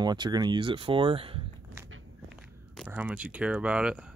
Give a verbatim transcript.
what you're going to use it for or how much you care about it.